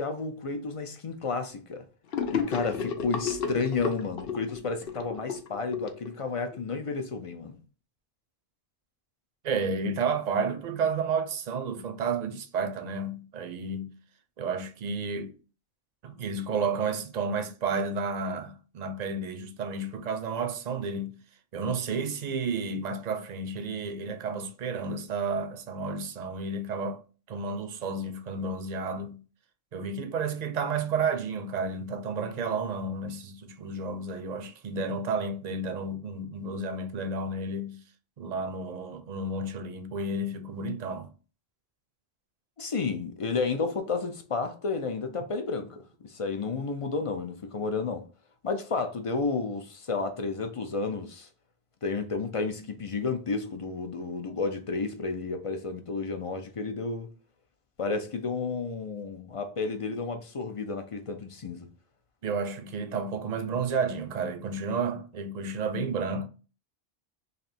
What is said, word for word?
o Kratos na skin clássica. E, cara, ficou estranhão, mano. O Kratos parece que tava mais pálido. Aquele cavanhaque não envelheceu bem, mano. É, ele tava pálido por causa da maldição do fantasma de Esparta, né? Aí eu acho que eles colocam esse tom mais pálido na, na pele dele justamente por causa da maldição dele. Eu não sei se mais pra frente ele, ele acaba superando essa, essa maldição e ele acaba tomando um solzinho, ficando bronzeado. Eu vi que ele parece que ele tá mais coradinho, cara. Ele não tá tão branquelão, não, nesses últimos jogos aí. Eu acho que deram um talento dele, deram um, um bronzeamento legal nele lá no, no Monte Olimpo e ele ficou bonitão. Sim, ele ainda é o fantasma de Esparta, ele ainda tem a pele branca. Isso aí não, não mudou, não. Ele não fica moreno, não. Mas, de fato, deu, sei lá, trezentos anos. Tem, tem um time skip gigantesco do, do, do God três pra ele aparecer na mitologia nórdica. Ele deu... Parece que deu um... a pele dele deu uma absorvida naquele tanto de cinza. Eu acho que ele tá um pouco mais bronzeadinho, cara. Ele continua, ele continua bem branco.